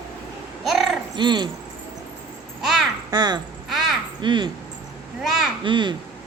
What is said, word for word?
ம் ஆ ம் ம்